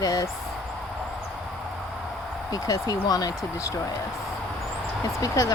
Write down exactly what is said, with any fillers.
this because he wanted to destroy us. It's because